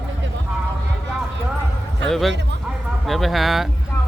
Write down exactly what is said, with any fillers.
เดี๋ยวเพิ่งเดี๋ยวไปหา